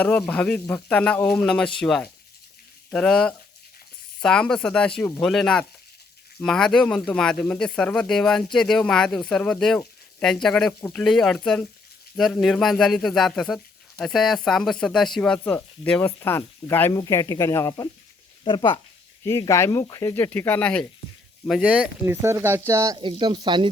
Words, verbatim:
सर्व भाविक भक्तांना ओम नमः शिवाय। तर सांब सदाशिव भोलेनाथ महादेव म्हणतो, महादेव म्हणजे सर्व देवांचे देव महादेव, सर्व देव त्यांच्याकडे कुठलीही अडचण जर निर्माण झाली तर जात असत, अशा या सांब सदाशिवाचं देवस्थान गायमुख या ठिकाणी आहोत आपण। तर पहा, ही गायमुख हे जे ठिकाण आहे म्हणजे निसर्गाच्या एकदम सानिध्यात